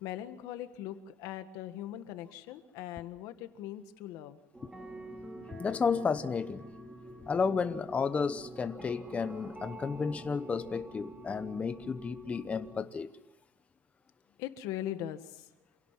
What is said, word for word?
Melancholic look at uh, human connection and what it means to love. That sounds fascinating. I love when authors can take an unconventional perspective and make you deeply empathetic. It really does.